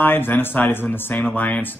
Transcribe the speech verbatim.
Xenocide is in the same alliance